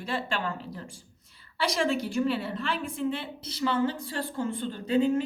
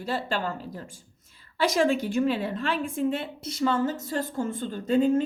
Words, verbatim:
ile devam ediyoruz. Aşağıdaki cümlelerin hangisinde pişmanlık söz konusudur denilmiş.